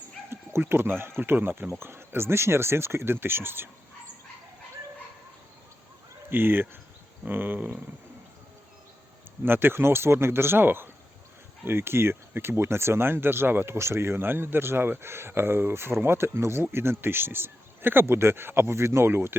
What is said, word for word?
Культурна, культурний напрямок. Знищення росіянської ідентичності. І е, на тих новостворених державах, які, які будуть національні держави, а також регіональні держави, е, формувати нову ідентичність, яка буде або відновлювати